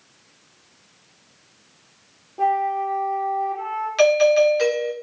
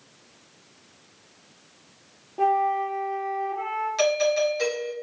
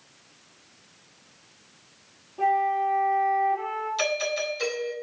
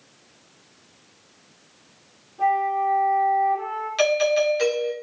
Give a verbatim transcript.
(no speech)